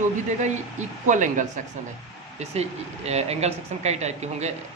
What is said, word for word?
जो भी देगा ये इक्वल एंगल सेक्शन है। जैसे एंगल सेक्शन कई टाइप के होंगे,